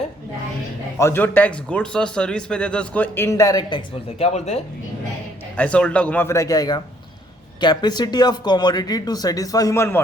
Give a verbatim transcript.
और जो tax goods और सर्विस पे देते हैं उसको इनडायरेक्ट टैक्स बोलते हैं. क्या बोलते हैं? ऐसा उल्टा घुमा फिरा क्या आएगा? Capacity of commodity to satisfy human want.